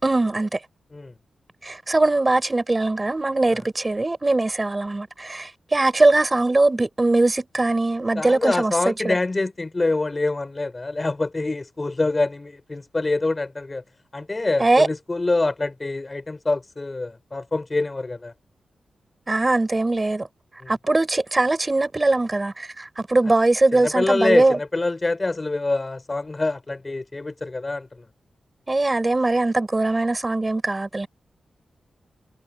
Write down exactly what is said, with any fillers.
హ్మ్. అంతే. హ్మ్. సో, అప్పుడు మేము బాగా చిన్న పిల్లలం కదా! మాకు ఆ! నేర్పిచ్చేది. మేమేసేవాళ్ళం అనమాట. యాక్చువల్‌గా ఆ సాంగ్‌లో బి మ్యూజిక్ కానీ, మధ్యలో కాదు. ఆ కొంచెం వస్తది సాంగ్‌కి చూడు. డాన్స్ చేస్తే ఇంట్లో వాళ్ళు ఏమనలేదా? లేపోతే ఈ స్కూల్లో గాని, మీ ప్రిన్సిపల్ ఏదో ఒకటి అంటారు కదా! అంటే ఏయ్! కొన్ని స్కూల్‌లో అట్లాంటి ఐటెమ్ సాంగ్స్ పెర్ఫార్మ్ చేయనివ్వరు గదా! అహా! అంతేం లేదు. హ్మ్. అప్పుడు చి చాలా చిన్న పిల్లలం కదా! అప్పుడు ఆహ్, బాయ్స్, చిన్న గర్ల్స్ అంతా పిల్లలే. భలే చిన్న పిల్లల చేతే అసలు ఆహ్, సాంగ్ అట్లాంటివి చేపిచ్చరు కదా! అంటున్నా. ఏహ్! అదేం మరి అంత ఘోరమైన సాంగ్ ఏం కాదులే.